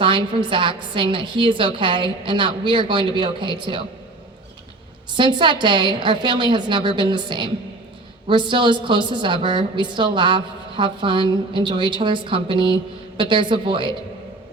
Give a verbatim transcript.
sign from Zach saying that he is okay and that we are going to be okay too. Since that day, our family has never been the same. We're still as close as ever. We still laugh, have fun, enjoy each other's company, but there's a void.